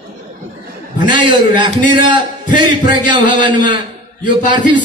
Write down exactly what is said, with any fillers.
भनाइहरू राख्ने र फेरि प्रज्ञा भवनमा यो पार्थिव